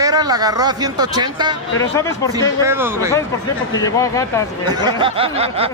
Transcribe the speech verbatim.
Era, la agarró a ciento ochenta. Pero ¿sabes por qué, güey? ¿Sabes por qué? Porque llegó a gatas, güey.